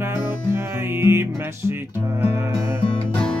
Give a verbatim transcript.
らを買いました。